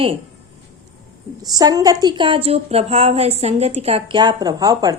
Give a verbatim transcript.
संगति का जो प्रभाव है, संगति का क्या प्रभाव पड़ता है।